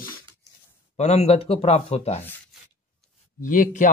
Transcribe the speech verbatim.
परम गति को प्राप्त होता है। ये क्या